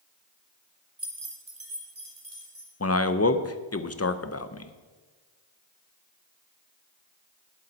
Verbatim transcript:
When I awoke, it was dark about me.